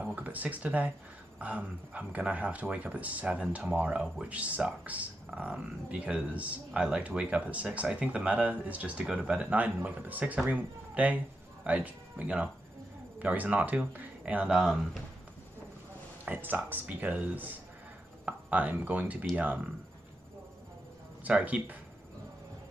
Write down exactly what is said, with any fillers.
I woke up at six today. Um, I'm gonna have to wake up at seven tomorrow, which sucks, um, because I like to wake up at six. I think the meta is just to go to bed at nine and wake up at six every day. I, you know, no reason not to. And um, it sucks because I'm going to be, um, sorry, keep